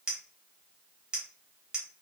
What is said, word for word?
(no speech)